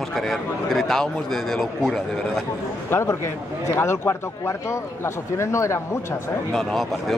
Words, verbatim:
creer, gritábamos de, de locura, de verdad. Claro, porque llegado el cuarto cuarto, las opciones no eran muchas, ¿eh? No, no, partido